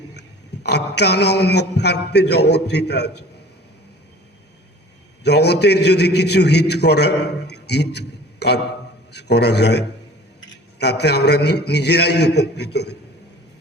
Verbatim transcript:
আত্মানং মোক্ষার্থে জগৎ হিতা আছে। জগতের যদি কিছু হিত করা হিত কাজ করা যায় তাতে আমরা নিজেরাই উপকৃত হই।